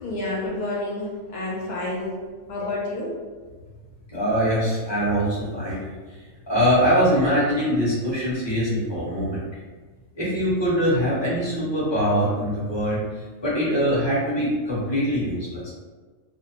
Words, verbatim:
Yeah, good morning. I'm fine. How about you? Uh, yes, I'm also fine. Uh, I was imagining this question seriously for a moment. If you could uh, have any superpower in the world, but it uh, had to be completely useless,